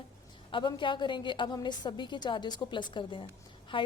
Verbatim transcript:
अब हम क्या करेंगे, अब हमने सभी के चार्जेस को प्लस कर देना है।